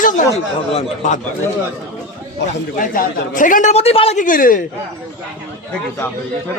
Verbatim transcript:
সেকেন্ডের মধ্যেই বাড়ে কি করে